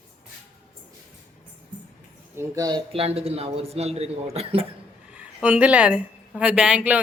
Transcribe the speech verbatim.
ఇంకా ఎట్లాంటిది నా original ring ఒకటి ఉందిలే, అది అది బ్యాంక్లో